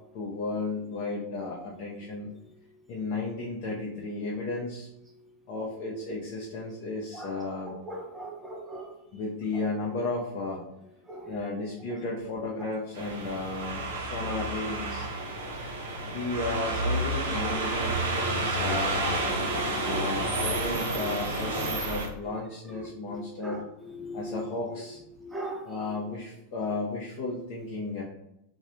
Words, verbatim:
to worldwide uh, attention in nineteen thirty-three. Evidence of its existence is uh, with the uh, number of uh, uh, disputed photographs and uh, sonar readings. The uh, surveying magazine is uh, uh, framed uh, sessions of Loch Ness Monster as a hoax, uh, wish, uh, wishful thinking.